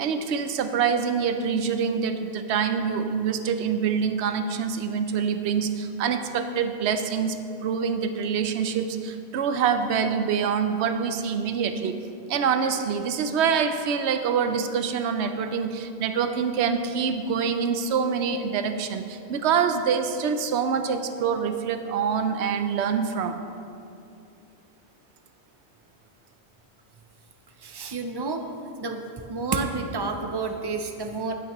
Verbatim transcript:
And it feels surprising yet reassuring that the time you invested in building connections eventually brings unexpected blessings, proving that relationships true have value beyond what we see immediately. And honestly, this is why I feel like our discussion on networking networking can keep going in so many directions because there's still so much explore, reflect on, and learn from. You know, the more we talk about this, the more